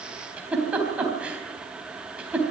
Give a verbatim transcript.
(no speech)